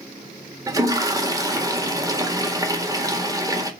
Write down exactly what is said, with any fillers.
(no speech)